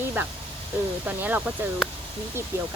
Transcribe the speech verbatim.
ที่แบบเออตอนนี้เราก็เจอวิกฤตเดียวกัน